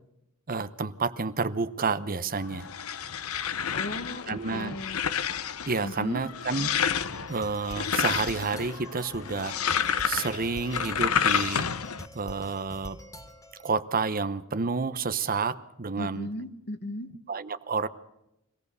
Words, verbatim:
Eee, tempat yang terbuka biasanya. Oh, Karena oke. iya, karena kan, eee, sehari-hari kita sudah sering hidup di, eee, kota yang penuh sesak dengan Mhm mhm. banyak orang